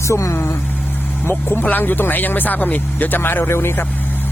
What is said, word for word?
ซุ่มหมกคุ้มพลังอยู่ตรงไหนยังไม่ทราบครับนี่เดี๋ยวจะมาเร็วๆนี้ครับ